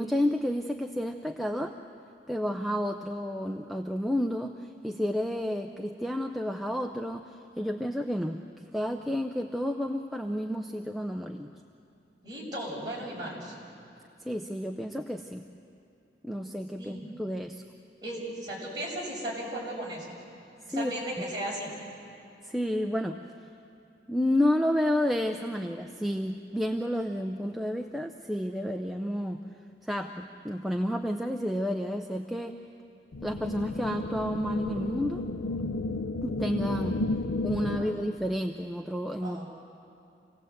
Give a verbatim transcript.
Mucha gente que dice que si eres pecador, te vas a otro, a otro mundo, y si eres cristiano, te vas a otro. Y yo pienso que no, que cada quien, que todos vamos para un mismo sitio cuando morimos. Y todos, buenos y malos. Sí, sí, yo pienso que sí. No sé qué piensas tú de eso. Y, o sea, tú piensas y estás de acuerdo con eso. Sí. ¿Sabes de que sea así? Sí, bueno, no lo veo de esa manera. Sí, viéndolo desde un punto de vista, sí deberíamos... O sea, nos ponemos a pensar y sí debería de ser que las personas que han actuado mal en el mundo tengan una vida diferente en otro... En otro.